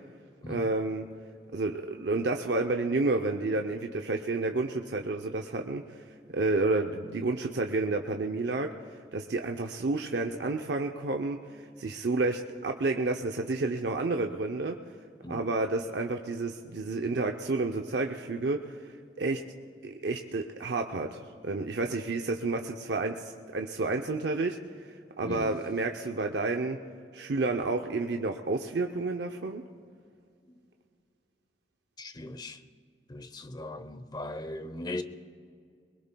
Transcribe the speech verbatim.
Ähm, also, und das vor allem bei den Jüngeren, die dann irgendwie vielleicht während der Grundschulzeit oder so das hatten, äh, oder die Grundschulzeit während der Pandemie lag, dass die einfach so schwer ins Anfangen kommen, sich so leicht ablenken lassen. Das hat sicherlich noch andere Gründe, aber dass einfach dieses, diese Interaktion im Sozialgefüge echt, echt hapert. Ähm, ich weiß nicht, wie ist das, du machst jetzt zwar eins zu eins Unterricht, aber mhm. merkst du bei deinen Schülern auch irgendwie noch Auswirkungen davon? Schwierig, würde ich zu sagen, weil nicht